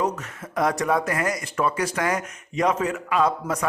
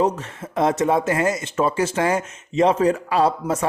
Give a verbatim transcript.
लोग चलाते हैं, स्टॉकिस्ट हैं, या फिर आप मसा